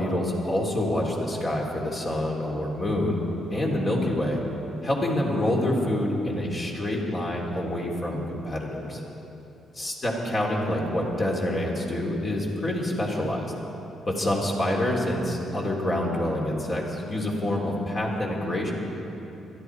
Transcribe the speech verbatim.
Beetles also watch the sky for the sun or moon and the Milky Way, helping them roll their food in a straight line away from competitors. Step counting, like what desert ants do, is pretty specialized, but some spiders and other ground-dwelling insects use a form of path integration.